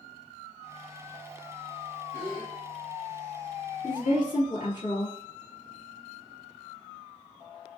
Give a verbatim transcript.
It's very simple after all.